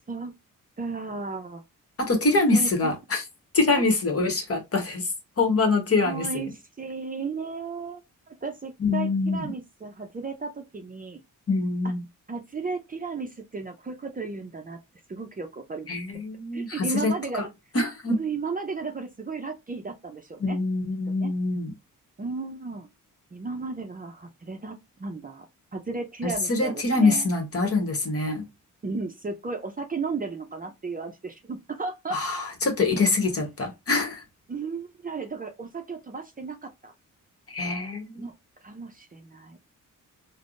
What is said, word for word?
そっか。あとティラミスが、ティラミス美味しかったです。本場のティラミス。美味しいね。私一う回ティラん。ミス外れた時に、うあ、ん。外れティラミスっていうのはこういうことを言うんだなってすごくよくわかりまへした。え、外今までが、れとか。うん今までがだからすごいラッキーだったんでしょううね。きっとね。ん。うん。今までが外れだったんだ。外れティラミスは外れティラミスですね、なんてあるんですね。うん、すっごいお酒飲んでるのかなっていう味でしょ。ああ、ちょっと入れすぎちゃった。うん、あれ、だからお酒を飛ばしてなかったへえ。のかもしれない。